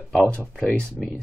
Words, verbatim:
out of place means